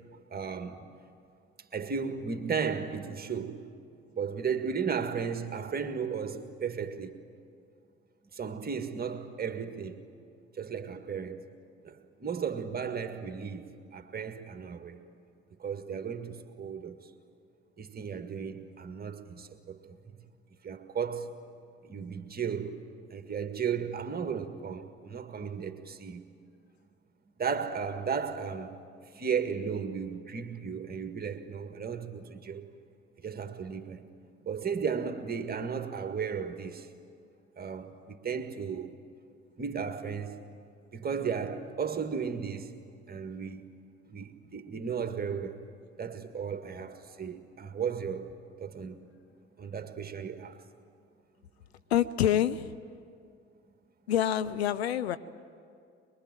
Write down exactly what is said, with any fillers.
Um, I feel with time it will show. But within within our friends, our friend know us perfectly. Some things, not everything, just like our parents. Now, most of the bad life we live, our parents are not aware because they are going to scold us. This thing you are doing, I'm not in support of it. If you are caught, you'll be jailed. And if you are jailed, I'm not going to come. I'm not coming there to see you. That um, that um, fear alone will grip you, and you'll be like, no, I don't want to go to jail. I just have to live right. But since they are not, they are not aware of this, um, we tend to meet our friends because they are also doing this, and we we they, they know us very well. That is all I have to say. Uh, what's your thought on on that question you asked? Okay. Yeah, you are very right.